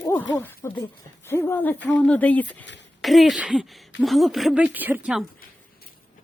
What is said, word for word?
О, Господи, цей валиться, воно дає криш, могло прибити чертям.